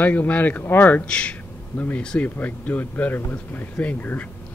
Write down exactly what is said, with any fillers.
Zygomatic arch. Let me see if I can do it better with my finger.